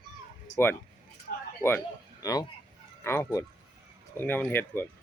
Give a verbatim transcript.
ปวดปวดเอาเอาปวดตรงนี้มันเห็ดปวด